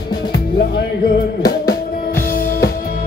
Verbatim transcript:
lại gần